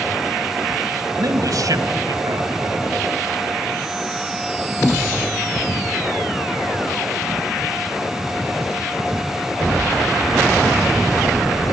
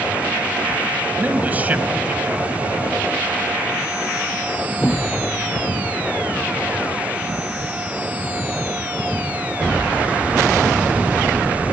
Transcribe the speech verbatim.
Name the ship.